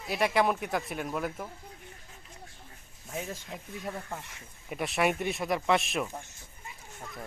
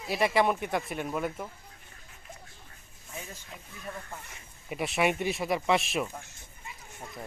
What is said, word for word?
এটা কেমন কি চাচ্ছিলেন বলেন তো? ভাই এটা সাঁইত্রিশ হাজার পাঁচশো। এটা সাঁইত্রিশ হাজার পাঁচশো। আচ্ছা